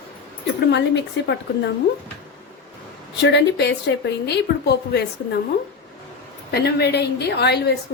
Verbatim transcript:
ఇప్పుడు మళ్ళీ మిక్సీ పట్టుకుందాము. చూడండి పేస్ట్ అయిపోయింది. ఇప్పుడు పోపు వేసుకుందాము. పెనం వేడైంది, ఆయిల్ వేసుకుందాం.